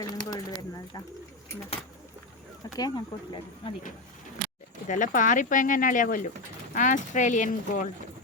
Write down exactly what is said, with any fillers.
Gold വരുന്നത് കേട്ടോ. Okay ഞാൻ കൂട്ടിലേക്ക് മതി. ഇതെല്ലാം പാറിപ്പോൾ എങ്ങനെ അളിയാ കൊല്ലും. Australian gold